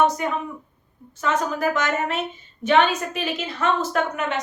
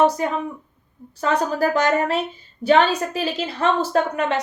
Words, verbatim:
उससे हम सात समंदर पार है, हमें जा नहीं सकते, लेकिन हम उस तक अपना